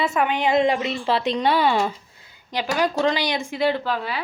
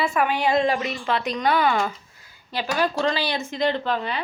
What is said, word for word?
சமையல் அப்படின்னு பார்த்தீங்கன்னா எப்பவுமே குருணை அரிசி தான் எடுப்பாங்க.